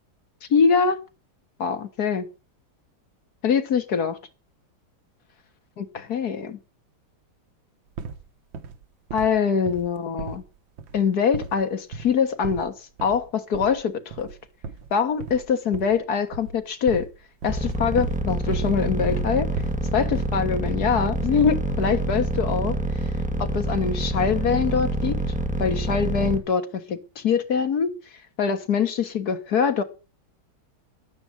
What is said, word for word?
Tiger? Wow, okay. Hätte ich jetzt nicht gedacht. Okay. Also, im Weltall ist vieles anders, auch was Geräusche betrifft. Warum ist es im Weltall komplett still? Erste Frage, warst du schon mal im Weltall? Zweite Frage, wenn ja, vielleicht weißt du auch, ob es an den Schallwellen dort liegt, weil die Schallwellen dort reflektiert werden, weil das menschliche Gehör dort